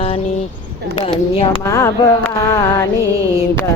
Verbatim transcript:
ધન્યમાં Bhavani